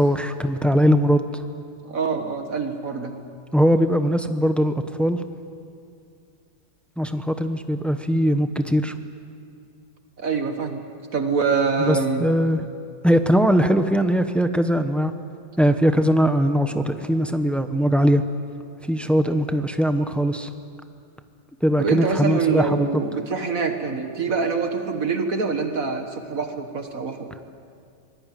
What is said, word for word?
تصور كان بتاع ليلى مراد. اه اه اتقال الحوار ده. هو بيبقى مناسب برضه للأطفال عشان خاطر مش بيبقى فيه نوت كتير. ايوه فاهم. طب و بس آه، هي التنوع اللي حلو فيها ان هي فيها كذا انواع، آه، فيها كذا نوع نوع شواطئ. في مثلا بيبقى امواج عاليه، في شواطئ ممكن ميبقاش فيها امواج خالص، تبقى انت كأنك في مثلا حمام سباحه بالظبط. بتروح هناك يعني، بتيجي بقى اللي هو تخرج بالليل وكده، ولا انت الصبح بحر وخلاص تروحوا؟